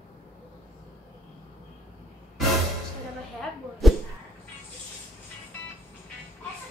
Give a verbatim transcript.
Should I have a hair?